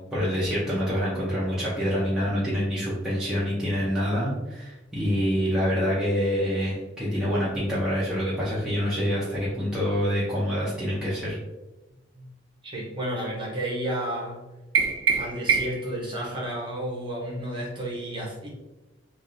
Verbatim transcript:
Por el desierto no te vas a encontrar muchas piedras ni nada, no tienen ni suspensión ni tienen nada. Y la verdad que, que tiene buena pinta para eso. Lo que pasa es que yo no sé hasta qué punto de cómodas tienen que ser. Sí, bueno, la verdad que ir a- al desierto del Sáhara o a uno de estos y,